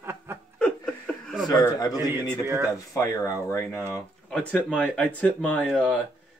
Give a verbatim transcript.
Sir, I believe you need to put that fire out right now. I tip my I tip my uh,